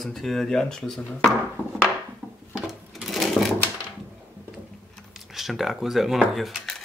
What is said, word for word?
Das sind hier die Anschlüsse, ne? Stimmt, der Akku ist ja immer noch hier